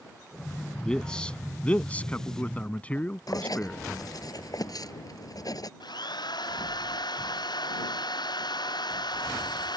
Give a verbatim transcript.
This, this coupled with our material prosperity.